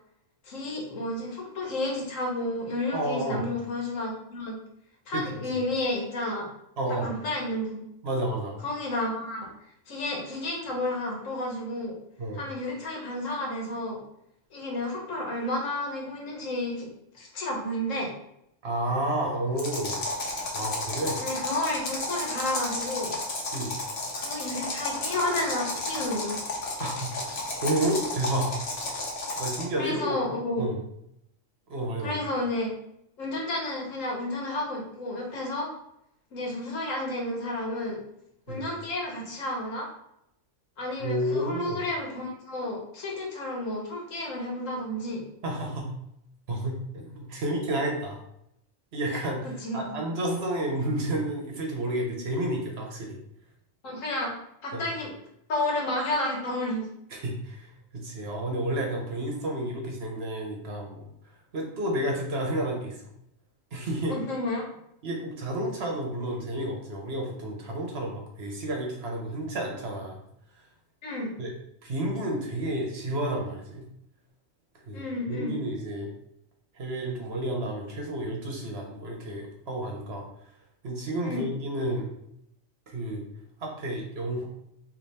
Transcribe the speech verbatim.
게이 뭐지 속도 게이지 차고 연료 게이지 남는 거 어, 보여주는 그런 판 있지, 위, 있지. 위에 있잖아. 어, 딱 어. 각자 있는 부분. 맞아, 맞아. 거기다가 기계 기계적으로 하나 놔둬가지고 어. 하면 유리창이 반사가 돼서 이게 내가 속도를 얼마나 내고 있는지 기- 수치가 보인대. 아, 오. 아, 그래? 근데 그거를 독소를 달아가지고 응. 그 유리창이 필요하면 띄우는 거야. 오, 대박. 아, 신기하네, 그래서 이거. 어, 어, 어, 말해, 말해. 그래서 이제 운전자는 그냥 운전을 하고 있고 옆에서 이제 조수석에 앉아 있는 사람은 응. 운전 게임을 같이 하거나 아니면 그 오. 홀로그램을 통해서 실제처럼 뭐 총 게임을 해본다든지. 어, 재밌긴 하겠다. 이게 약간, 그치 아, 그치. 안전성의 문제는 있을지 모르겠는데, 재미는 있겠다, 확실히. 어, 그냥 어, 갑자기 떠오른 막연하게 떠오른. 그치. 어, 근데 원래 약간 브레인스토밍 이렇게 진행되니까, 뭐. 근데 또 내가 진짜 생각난 게 있어. 이게, 어떤 거요? 이게 꼭 자동차도 물론 재미가 없지만, 우리가 보통 자동차로 막 네 시간 이렇게 가는 거 흔치 않잖아. 응, 근데 비행기는 되게 지루하단 말이지. 그 응, 응, 비행기는 이제 해외를 좀 멀리 간다 하면 최소 열두 시간 뭐 이렇게 하고 가니까 근데 지금 응, 비행기는 그 앞에 영